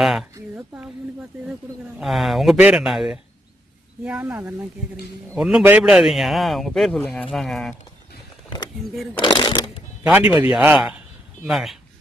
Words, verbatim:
உங்க பேர் என்ன? அது ஒன்னும் பயப்படாதீங்க. உங்க பேர் சொல்லுங்க. காந்திமதியா? இந்தாங்க.